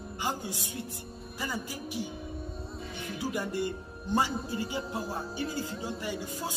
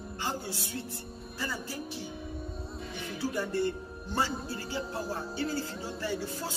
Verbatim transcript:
how to sweet, tell them thank you. If you do that, the man, if you get power, even if you don't die, the first